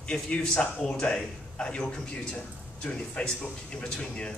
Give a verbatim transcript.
if you've sat all day at your computer doing your Facebook in between your